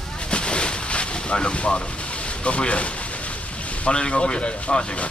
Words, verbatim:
Ahí lo paro. Cojo bien. Ponele cojo bien. Ah, llega.